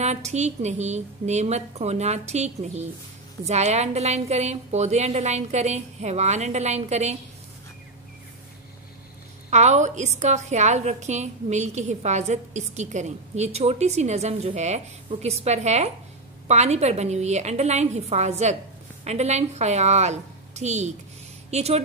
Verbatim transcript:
ठीक नहीं, नेमत खोना ठीक नहीं। जाया अंडरलाइन करें, पौधे अंडरलाइन करें, हैवान अंडरलाइन करें। आओ इसका ख्याल रखें, मिल के हिफाजत इसकी करें। ये छोटी सी नज़म जो है वो किस पर है? पानी पर बनी हुई है। अंडरलाइन हिफाजत, अंडरलाइन ख्याल, ठीक। ये छोटी